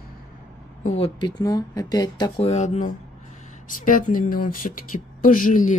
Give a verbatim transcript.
Вот пятно, опять такое одно. С пятнами он все-таки пожелел.